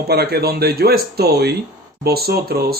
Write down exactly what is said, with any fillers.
para que donde yo estoy, vosotros